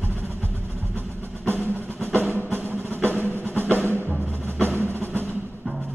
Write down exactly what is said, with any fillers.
(no speech)